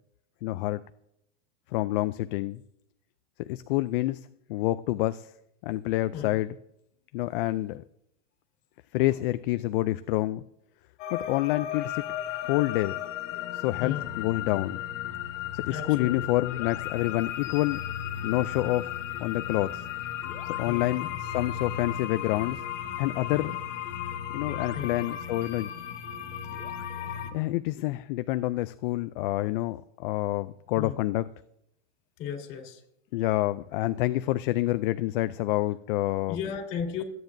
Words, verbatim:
you know hurt from long sitting. So school means walk to bus and play outside, you know, and fresh air keeps the body strong. But online kids sit whole day, so health goes down. So school uniform makes everyone equal, no show off on the clothes. So online some show fancy backgrounds and other, you know, and plan. So you know, yeah, it is uh, depend on the school, uh, you know, uh, code of conduct. Yes, yes. Yeah, and thank you for sharing your great insights about uh, Yeah, thank you.